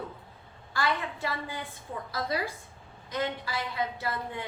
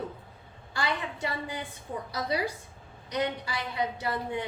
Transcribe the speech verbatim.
I have done this for others, and I have done this